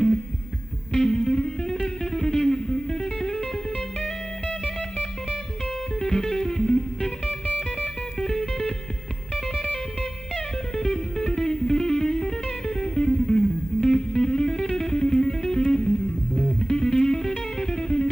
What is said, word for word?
(no speech)